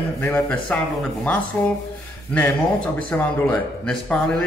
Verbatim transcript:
Nejlépe sádlo nebo máslo, ne moc, aby se vám dole nespálili.